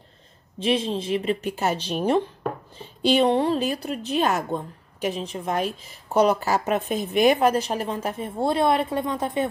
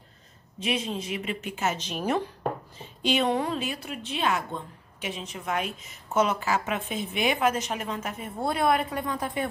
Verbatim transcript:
de gengibre picadinho e um litro de água, que a gente vai colocar para ferver, vai deixar levantar a fervura, e a hora que levantar a fervura,